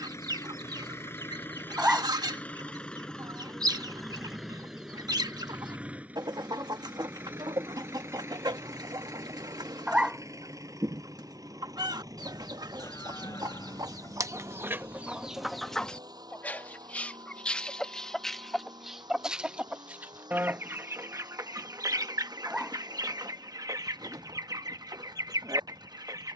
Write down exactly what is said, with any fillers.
(no speech)